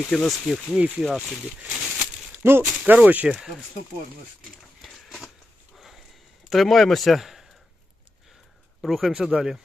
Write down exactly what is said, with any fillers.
Эти носки, нифига себе. Ну, короче, тримаємося, рухаємося далі.